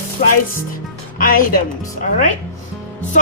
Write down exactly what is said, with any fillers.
sliced items. All right.